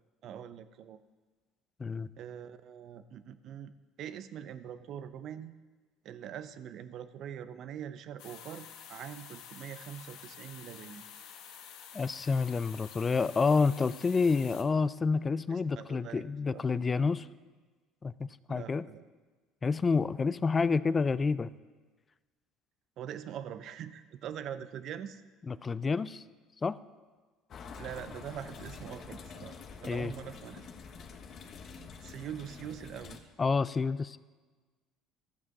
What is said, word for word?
اقول لك اهو. مم. آه، م- م- م. ايه اسم الامبراطور الروماني اللي قسم الامبراطورية الرومانية لشرق وغرب عام ثلاثمية وخمسة وتسعين ميلاديا؟ قسم الإمبراطورية، اه انت قلت لي، اه استنى، كان اسمه ايه؟ اسمك دقلدي... غريب بصراحة. دقلديانوس، ولا كان اسمه حاجة لا كده؟ لا، كان اسمه كان اسمه حاجة كده غريبة. هو ده اسمه اغرب. انت قصدك على دقلديانوس؟ دقلديانوس صح؟ لا لا، ده ده واحد اسمه اغرب الصراحة، ولا اول ايه؟ مرة اسمع الاسم. سيودوسيوس الاول. اه سيودس.